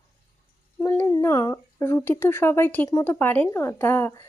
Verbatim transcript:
বললেন, না, রুটি তো সবাই ঠিক মতো পারে না, তা